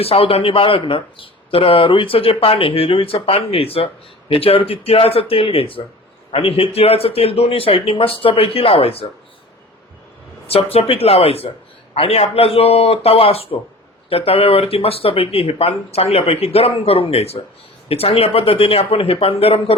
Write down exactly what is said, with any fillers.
सावधानी बाळगणं. तर रुईचं जे पान आहे हे रुईचं पान घ्यायचं, ह्याच्यावरती तिळाचं तेल घ्यायचं आणि हे तिळाचं तेल दोन्ही साईडनी मस्तपैकी लावायचं, चपचपीत लावायचं. आणि आपला जो तवा असतो त्या तव्यावरती मस्तपैकी हे पान चांगल्यापैकी गरम करून घ्यायचं. हे चांगल्या पद्धतीने आपण हे पान गरम करून